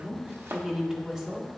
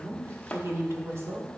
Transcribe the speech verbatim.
beginning to whistle.